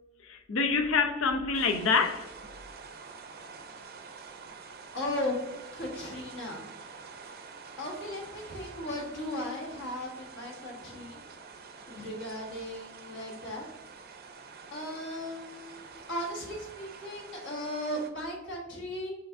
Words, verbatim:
Do you have something like that? Oh, Katrina. Okay, let me think, what do I have in my country regarding like that? Um, honestly speaking, uh, my country